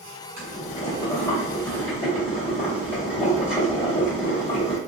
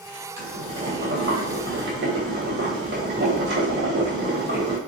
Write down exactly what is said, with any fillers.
(no speech)